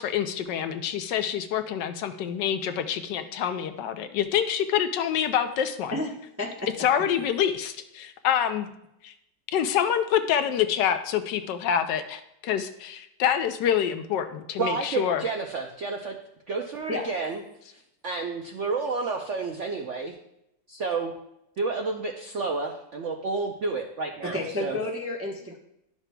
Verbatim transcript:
for Instagram, and she says she's working on something major, but she can't tell me about it. You think she could have told me about this one? It's already released. Um, can someone put that in the chat so people have it? Because that is really important to well, make I sure. Jennifer, Jennifer, go through it yeah. again, and we're all on our phones anyway, so do it a little bit slower, and we'll all do it right now. Okay, so, so go to your Instagram.